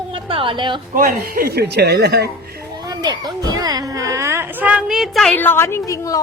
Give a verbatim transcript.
มาต่อเร็วก็วันนี้อยู่เฉยเลยเด็กต้องนี้แหละฮะช่างนี่ใจร้อนจริงๆ